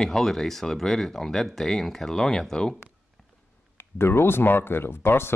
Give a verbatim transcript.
holiday celebrated on that day in Catalonia though. The Rose Market of Barcelona